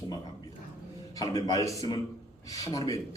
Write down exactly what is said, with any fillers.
도망갑니다. 하나님의 말씀은 하나님의